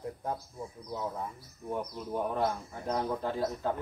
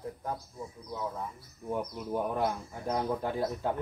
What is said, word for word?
tetap dua puluh dua orang. dua puluh dua orang. Ada anggota tidak tetap